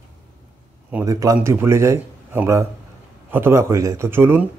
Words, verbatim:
আমাদের ক্লান্তি ভুলে যাই, আমরা হতবাক হয়ে যাই। তো চলুন